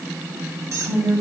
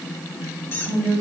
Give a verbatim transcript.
Hello.